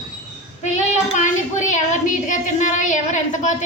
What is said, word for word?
పిల్లల్లో పానీపూరి ఎవరు నీట్గా తిన్నారో, ఎవరు ఎంత బాగా